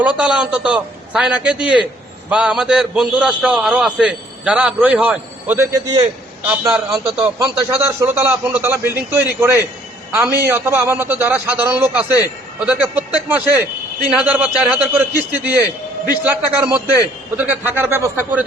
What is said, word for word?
আল্লাহ তাআলা অন্তত চায়নাকে দিয়ে বা আমাদের বন্ধু রাষ্ট্র আরো আছে যারা আগ্রহী হয় ওদেরকে দিয়ে আপনার অন্তত পঞ্চাশ হাজার ষোলো তলা পনেরো তলা বিল্ডিং তৈরি করে আমি অথবা আমার মতো যারা সাধারণ লোক আছে ওদেরকে প্রত্যেক মাসে তিন হাজার বা চার হাজার করে কিস্তি দিয়ে বিশ লাখ টাকার মধ্যে ওদেরকে থাকার ব্যবস্থা করে